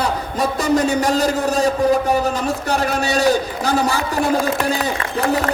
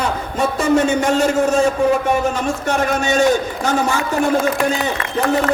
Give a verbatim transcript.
ಮತ್ತೊಮ್ಮೆ ನಿಮ್ಮೆಲ್ಲರಿಗೂ ಹೃದಯಪೂರ್ವಕವಾದ ನಮಸ್ಕಾರಗಳನ್ನು ಹೇಳಿ ನನ್ನ ಮಾತನ್ನು ಮುಗಿಸ್ತೇನೆ. ಎಲ್ಲರಿಗೂ